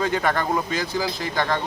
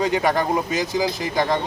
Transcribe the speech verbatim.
যে টাকাগুলো পেয়েছিলেন সেই টাকাগুলো